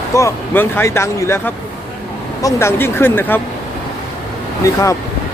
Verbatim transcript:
ก็เมืองไทยดังอยู่แล้วครับต้องดังยิ่งขึ้นนะครับนี่ครับ